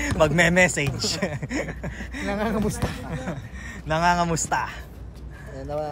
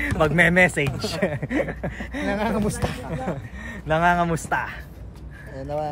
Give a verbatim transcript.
Magme-message. Nangangamusta. Nangangamusta.